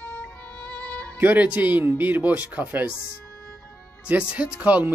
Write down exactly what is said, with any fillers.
Göreceğin bir boş kafes, ceset kalmış